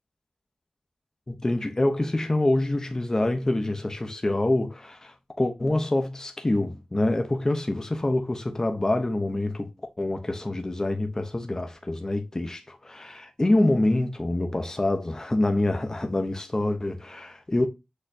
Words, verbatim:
Entendi. É o que se chama hoje de utilizar a inteligência artificial como uma soft skill, né? É porque assim, você falou que você trabalha no momento com a questão de design de peças gráficas, né, e texto. Em um momento, no meu passado, na minha, na minha história, eu